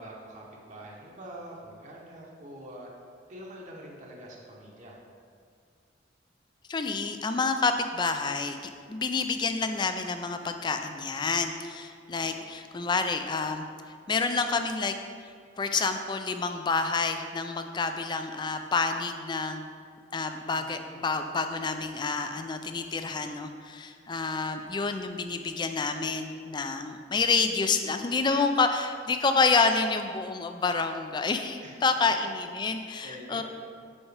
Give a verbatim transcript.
Parang kapitbahay niyo ba, kamag-anak o, ah, kayo kayo lang rin talaga sa pamilya? Actually, ang mga kapitbahay, gi binibigyan lang namin ng mga pagkain 'yan. Like, kunwari, um, meron lang kaming like, for example, limang bahay ng magkabilang, ah, panig ng, ah, bagay ba bago naming, ah, ano, tinitirhan 'no. Ah, 'yun yung binibigyan namin ng may radius lang. Hindi naman ka 'di kakayanin yung buong barangay, kakainin. Siyempre.